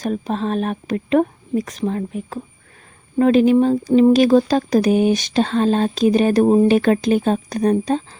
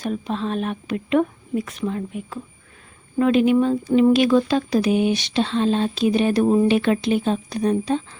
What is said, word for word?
ಸ್ವಲ್ಪ ಹಾಲು ಹಾಕ್ಬಿಟ್ಟು ಮಿಕ್ಸ್ ಮಾಡಬೇಕು. ನೋಡಿ, ನಿಮಗೆ ನಿಮಗೆ ಗೊತ್ತಾಗ್ತದೆ ಎಷ್ಟು ಹಾಲು ಹಾಕಿದರೆ ಅದು ಉಂಡೆ ಕಟ್ಟಲಿಕ್ಕೆ ಆಗ್ತದಂತ.